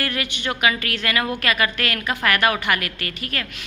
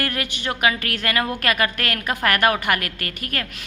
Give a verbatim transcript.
Rich जो countries है ना वो क्या करते हैं, इनका फ़ायदा उठा लेते हैं, ठीक है।